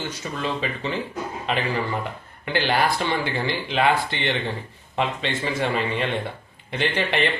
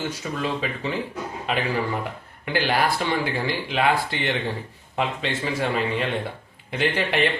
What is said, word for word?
దృష్టిలో పెట్టుకుని అడిగిన అనమాట. అంటే లాస్ట్ మంత్ కానీ లాస్ట్ ఇయర్ కానీ వాళ్ళకి ప్లేస్మెంట్స్ ఏమైనా అయినాయా లేదా. ఏదైతే టైఅప్